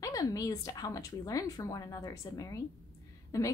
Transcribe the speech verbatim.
I'm amazed at how much we learn from one another, said Mary.